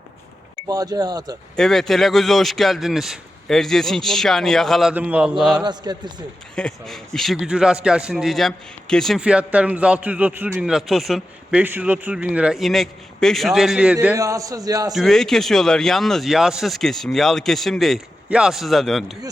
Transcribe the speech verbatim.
Bağcı hayatı. Evet, Telegöz'e hoş geldiniz. Erciyes'in çişağını yakaladım vallahi. Allah rast getirsin. İşi gücü rast gelsin tamam. Diyeceğim. Kesin fiyatlarımız altı yüz otuz bin lira tosun, beş yüz otuz bin lira inek, beş yüz elliye de yağsız, yağsız. Düveyi kesiyorlar yalnız, yağsız kesim, yağlı kesim değil. Yağsıza döndü.